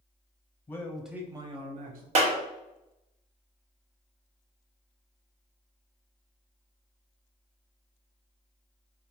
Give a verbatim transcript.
Well, take my automatics.